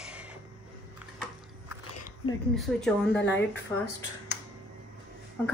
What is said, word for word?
Let me switch on the light first.